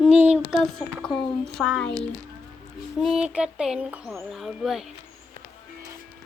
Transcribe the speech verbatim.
นี่ก็สโคมไฟนี่ก็เต็นท์ของเราด้วย